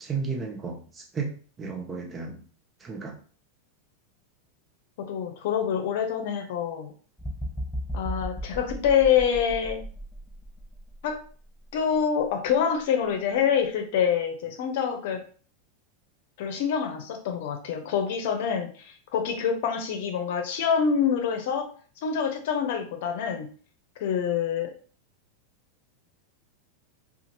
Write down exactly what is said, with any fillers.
챙기는 거, 스펙 이런 거에 대한 생각. 저도 졸업을 오래전에 해서 아 제가 그때 학교 아, 교환학생으로 이제 해외에 있을 때 이제 성적을 별로 신경을 안 썼던 것 같아요. 거기서는 거기 교육 방식이 뭔가 시험으로 해서 성적을 채점한다기보다는 그